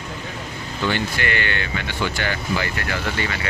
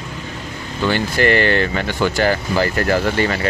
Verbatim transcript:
तो इनसे मैंने सोचा है, भाई से इजाज़त ली, मैंने कहा